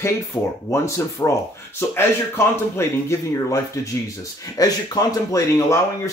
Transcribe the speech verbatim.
paid for once and for all. So as you're contemplating giving your life to Jesus, as you're contemplating allowing your